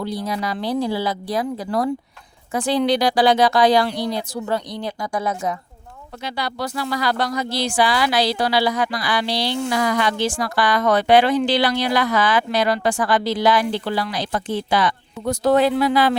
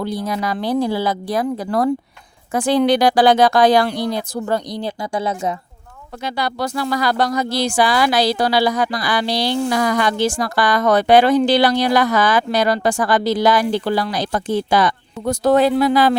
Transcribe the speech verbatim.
ulingan namin, nilalagyan, ganun. Kasi hindi na talaga kaya ang init, sobrang init na talaga. Pagkatapos ng mahabang hagisan ay ito na lahat ng aming nahahagis na kahoy. Pero hindi lang yung lahat, meron pa sa kabila, hindi ko lang naipakita. Gustuhin man namin